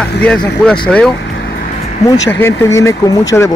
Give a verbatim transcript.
Día de San Judas Tadeo, mucha gente viene con mucha devoción.